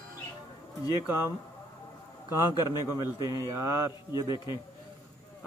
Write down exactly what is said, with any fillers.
ये काम कहाँ करने को मिलते हैं यार। ये देखें,